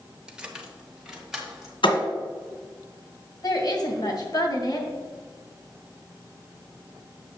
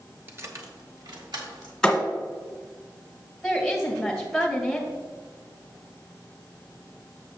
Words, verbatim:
There isn't much fun in it.